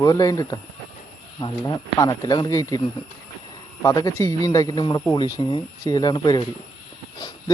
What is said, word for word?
അതുപോലെ ഉണ്ട് കേട്ടോ, നല്ല കനത്തിൽ അങ്ങോട്ട് കയറ്റിയിട്ടുണ്ട്. അപ്പം അതൊക്കെ ചീവി ഉണ്ടാക്കിയിട്ട് നമ്മുടെ പോളിഷിങ് ചെയ്യലാണ് പരിപാടി.